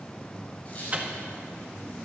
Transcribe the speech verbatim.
(no speech)